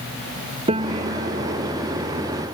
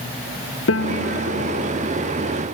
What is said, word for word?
(no speech)